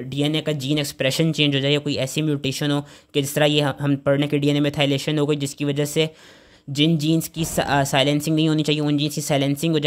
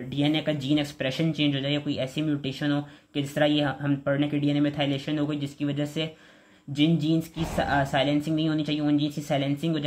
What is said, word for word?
DNA का gene expression change हो जाए या कोई ऐसी म्यूटेशन हो कि जिस तरह ये हम पढ़ने के डीएनए में थाइलेशन हो गई जिसकी वजह से जिन जीन्स की साइलेंसिंग नहीं होनी चाहिए उन जीन्स की साइलेंसिंग हो जाए।